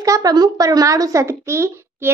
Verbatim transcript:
का प्रमुख परमाणु शक्ति